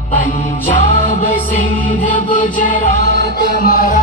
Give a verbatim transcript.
Punjab Sindh Gujarat